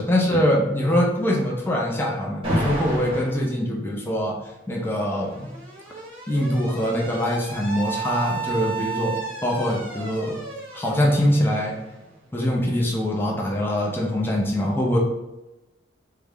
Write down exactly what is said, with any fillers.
但是你说为什么突然下调呢？你说会不会跟最近就比如说那个印度和那个巴基斯坦摩擦，就是比如说包括比如说好像听起来不是用 P T 十五然后打掉了阵风战机吗？会不会